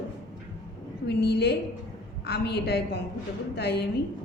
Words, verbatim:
তুমি নিলে আমি এটাই কমফোর্টেবল, তাই আমি